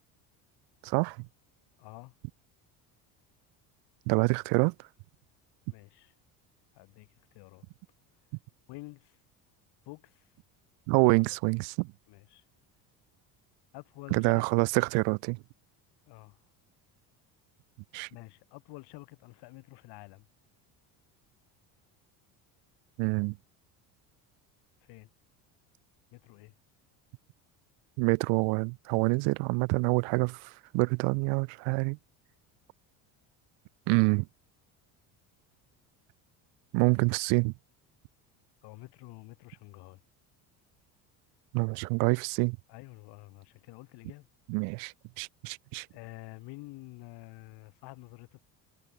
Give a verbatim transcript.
صح؟ اه. ده بقى اختيارات. ماشي، هديك اختيارات. وينجز، بوكس. هو وينجز وينجز. ماشي. أطول كده شبكة. خلصت اختياراتي. اه. ماشي، أطول شبكة أنفاق مترو في العالم. مم. فين؟ مترو ايه؟ مترو هو هو نزل عامة أول حاجة في بريطانيا، مش عارف. مم. ممكن في الصين. هو مترو مترو شنغهاي. لا، شنغهاي في الصين. أيوة، أنا عشان كده قلت الإجابة. ماشي ماشي ماشي ماشي. آه مين آه صاحب نظرية